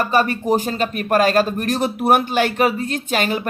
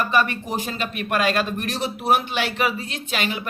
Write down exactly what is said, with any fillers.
आपका भी क्वेश्चन का पेपर आएगा। तो वीडियो को तुरंत लाइक कर दीजिए, चैनल पर